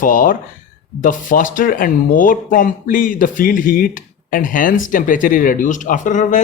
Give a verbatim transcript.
For the faster and more promptly the field heat and hence temperature is reduced after harvest.